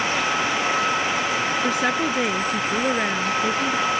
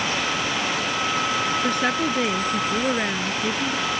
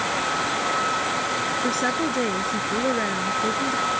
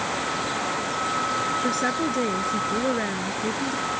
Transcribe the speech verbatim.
For several days he flew around, taking